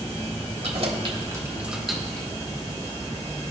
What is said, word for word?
(no speech)